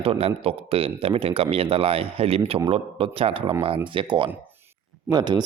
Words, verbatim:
โทษนั้นตกตื่นแต่ไม่ถึงกับมีอันตรายให้ลิ้มชมรสรสชาติทรมานเสียก่อนเมื่อถึง